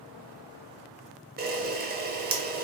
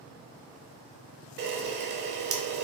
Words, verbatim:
(no speech)